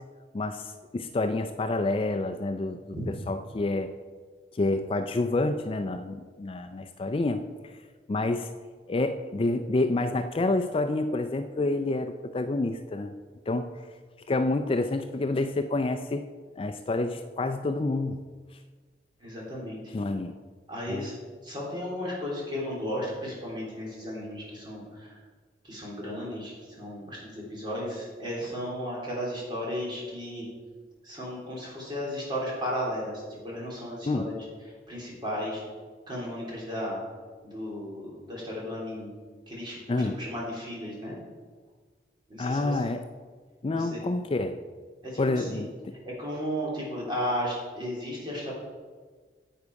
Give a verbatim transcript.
umas historinhas paralelas, né, do, do pessoal que é, que é coadjuvante, né, na, na, na historinha, mas, é de, de, mas naquela historinha, por exemplo, ele era o protagonista, né? Então fica muito interessante porque daí você conhece a história de quase todo mundo. Exatamente. No anime. Aí só tem algumas coisas que eu não gosto, principalmente nesses animes que são que são grandes, que são bastantes episódios, é, são aquelas histórias que são como se fossem as histórias paralelas. Tipo, elas não são as histórias hum. principais, canônicas da, do, da história do anime, que eles costumam hum. chamar de fillers, né? Não sei ah, se você... é? Não, você... como que é? É tipo Por assim, é como, tipo, a, existe a história